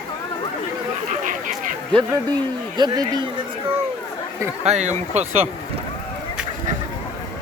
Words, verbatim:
Get ready, get ready. Hai, muka so.